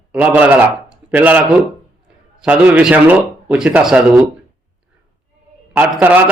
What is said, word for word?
లోపల గల పిల్లలకు చదువు విషయంలో ఉచిత చదువు. అటు తర్వాత